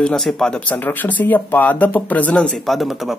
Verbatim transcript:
योजना से, पादप संरक्षण से या पादप प्रजनन से, पादप मतलब